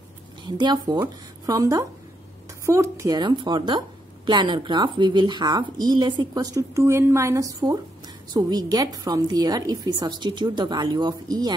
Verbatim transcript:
Therefore, from the fourth theorem for the planar graph, we will have E less equals to two n minus four. So we get from there, if we substitute the value of E